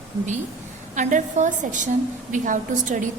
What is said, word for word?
B. Under first section, we have to study